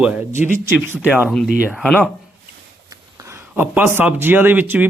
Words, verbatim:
ਹੈ ਜਿਹਦੀ ਚਿਪਸ ਤਿਆਰ ਹੁੰਦੀ ਹੈ ਹਨਾ। ਆਪਾਂ ਸਬਜ਼ੀਆਂ ਦੇ ਵਿੱਚ ਵੀ